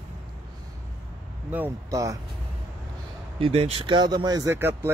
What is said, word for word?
não está identificada, mas é catleta.